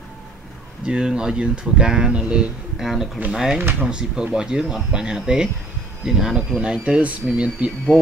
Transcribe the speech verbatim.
dương ở dương thua ca nó lư a nó còn anh không xịp bao dương ngọt bánh hà tế nhưng a nó còn anh tư mình miền bị vô